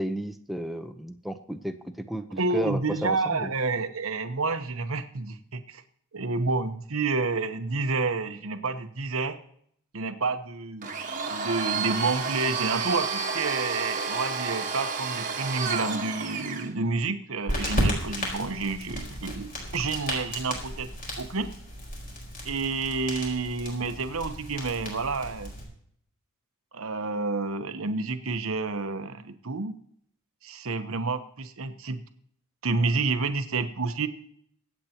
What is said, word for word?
playlist, euh, ton coup, tes, tes coups de Et cœur, à quoi ça déjà, ressemble? euh, euh, moi, je ne vais dire. Et bon, si euh, dix heures, je n'ai pas de dix heures, je n'ai pas de, de, de mon play. Je n'ai tout, tout ce qui est, on va dire, plateforme de streaming de, la- de, de musique. Euh, je n'ai bon, je- je- je- je n'ai- je n'en possède aucune. Et, mais c'est vrai aussi que, mais voilà, euh, euh, les musiques que j'ai euh, et tout, c'est vraiment plus un type de musique. Je veux dire, c'est aussi